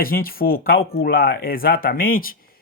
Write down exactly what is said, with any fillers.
a gente for calcular exatamente,